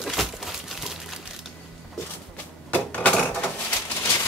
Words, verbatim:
(no speech)